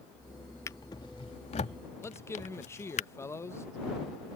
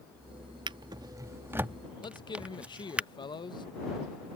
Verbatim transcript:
Let's give him a cheer, fellows.